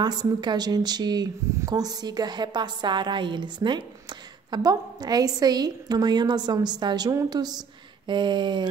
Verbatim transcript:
máximo que a gente consiga repassar a eles, né? Tá bom? É isso aí. Amanhã nós vamos estar juntos. É...